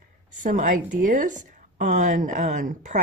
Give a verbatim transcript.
some ideas on, on